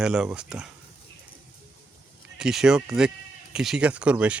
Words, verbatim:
হলো অবস্থা। কৃষক যে কৃষিকাজ করবে